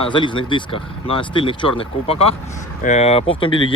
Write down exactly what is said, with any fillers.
На залізних дисках, на стильних чорних ковпаках. По автомобілю є